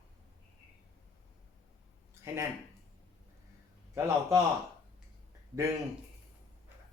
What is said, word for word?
ให้แน่นแล้วเราก็ดึง